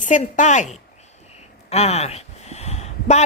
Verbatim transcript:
เส้นใต้อ่าบ้าน